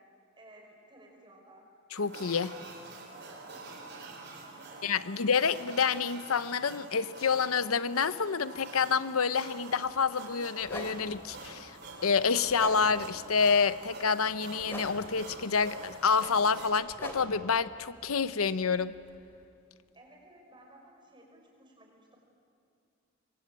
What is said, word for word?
Çok iyi. Yani giderek bir de hani insanların eski olan özleminden sanırım tekrardan böyle hani daha fazla bu yöne yönelik e, eşyalar işte tekrardan yeni yeni ortaya çıkacak asalar falan çıkartılabilir. Ben çok keyifleniyorum.